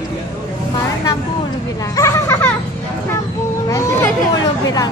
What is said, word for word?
enam puluh bilang. enam puluh. enam puluh bilang.